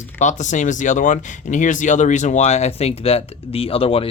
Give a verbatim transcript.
about the same as the other one, and here's the other reason why I think that the other one is